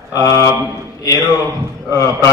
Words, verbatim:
ఏరో